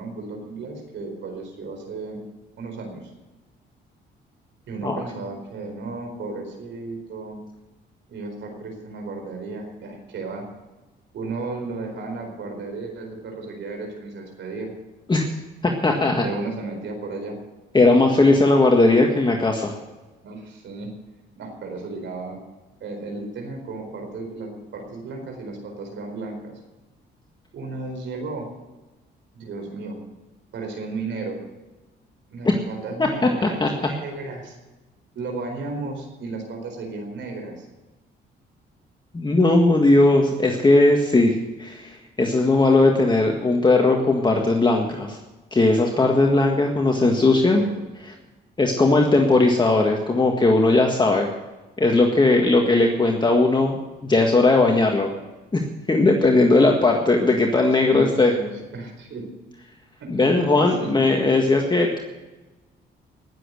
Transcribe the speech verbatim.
pues lo inglés que falleció hace unos años. Y uno Ah, pensaba que no, pobrecito, iba a estar triste en la guardería. Eh, ¿qué va? Uno lo dejaba en la guardería y ese perro seguía derecho y se despedía. De uno se metía por allá. era más feliz en la guardería que en la casa. No sé, no, pero eso llegaba. eh, Él tenía como partes, las partes blancas y las patas eran blancas. Una vez llegó, Dios mío, parecía un minero. Unas patas negras, negras. Lo bañamos y las patas seguían negras. No, Dios, es que sí, eso es lo malo de tener un perro con partes blancas, que esas partes blancas cuando se ensucian es como el temporizador, es como que uno ya sabe, es lo que, lo que le cuenta a uno, ya es hora de bañarlo, dependiendo de la parte, de qué tan negro esté. Es- sí. Ven, Juan, me decías que